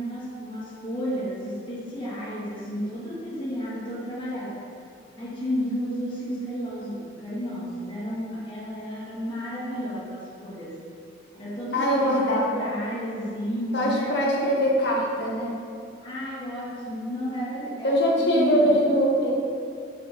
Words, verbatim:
umas umas folhas especiais, assim, todas desenhadas, todas trabalhadas. Aí tinha uns, uns ursinhos carinhosos, carinhosos. Eram, era, era maravilhosa as folhas. Era todos ah, os detalhezinhos. Só né? para escrever carta, né? Ai, ótimo. Não era. era eu já tive, eu